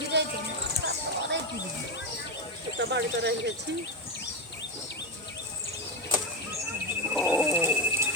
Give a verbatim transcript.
এটা বাড়িতে রেখেছি।